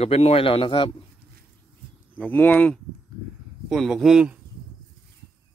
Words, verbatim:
ก็เป็นหน่วยแล้วนะครับบักม่วงพุ่นบักฮุ่ง